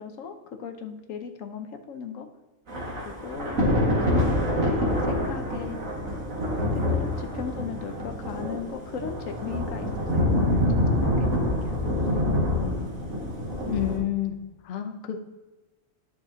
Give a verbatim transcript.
그래서 그걸 좀 대리 경험해 보는 거 그리고 내 생각에 어디든 지평선을 넓혀가는 뭐 그런 재미가 있어서 영화를 찾아보게 되는 게 아닐까. 음. 아 그